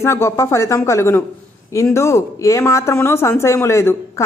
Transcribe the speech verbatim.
గొప్ప ఫలితం కలుగును. ఇందు ఏ మాత్రమును సంశయము లేదు.